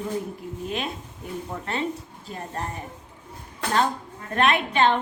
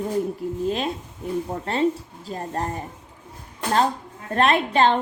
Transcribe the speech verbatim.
Heroine के लिए important ज़्यादा है। Now write down